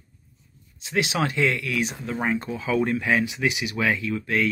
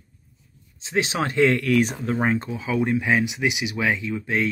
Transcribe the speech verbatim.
So this side here is the rank or holding pen. So this is where he would be